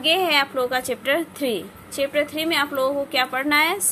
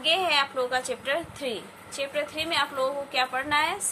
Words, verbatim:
ये है आप लोगों का चैप्टर थ्री। चैप्टर थ्री में आप लोगों को क्या पढ़ना है?